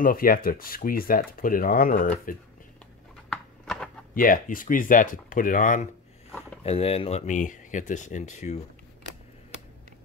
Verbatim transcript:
I don't know if you have to squeeze that to put it on, or if it... Yeah, you squeeze that to put it on. And then let me get this into